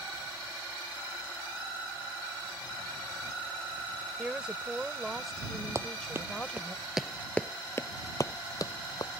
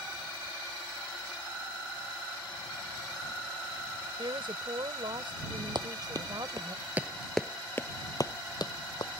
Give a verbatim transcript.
Here is a poor, lost human creature without a